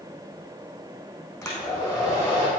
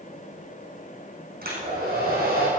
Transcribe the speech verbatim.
(no speech)